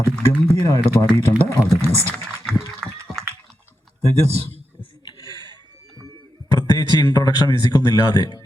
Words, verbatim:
ഗംഭീരമായിട്ട് പാടിയിട്ടുണ്ട്. All the best. പ്രത്യേകിച്ച് ഇൻട്രൊഡക്ഷൻ മ്യൂസിക് ഒന്നും ഇല്ലാതെ